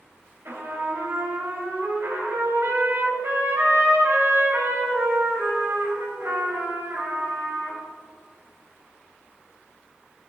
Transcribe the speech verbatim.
(no speech)